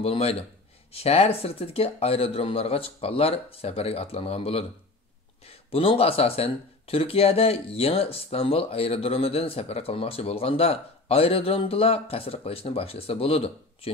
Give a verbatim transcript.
bo'lmaydi. Shahar sirtidagi aerodromlarga chiqqanlar safarga atlangan bo'ladi. Buningga asosan Turkiyada Yangi Istanbul aerodromidan safar qilmoqchi bo'lganda aerodromda qasr qilishni boshlasa bo'ladi.